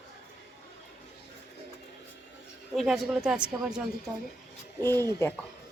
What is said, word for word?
এই গাছগুলোতে আজকে আবার জল দিতে হবে। এই দেখো